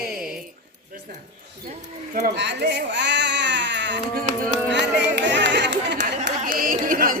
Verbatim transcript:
चलो अरे वाह अरे वाह